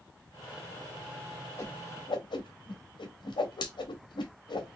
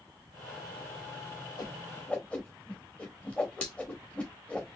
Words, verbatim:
(no speech)